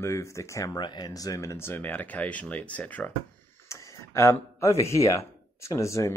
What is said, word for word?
move the camera and zoom in and zoom out occasionally, et cetera. Um, over here, just going to zoom